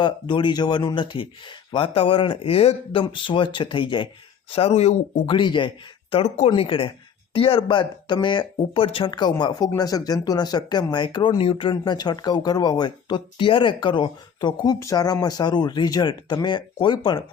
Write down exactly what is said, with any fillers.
દોડી જવાનું નથી. વાતાવરણ એકદમ સ્વચ્છ થઈ જાય, સારું એવું ઉઘડી જાય, તડકો નીકળે, ત્યારબાદ તમે ઉપર છંટકાવમાં ફૂગનાશક, જંતુનાશક કે માઇક્રોન્યુટ્રન્ટના છંટકાવ કરવા હોય તો ત્યારે કરો તો ખૂબ સારામાં સારું રિઝલ્ટ તમે કોઈ પણ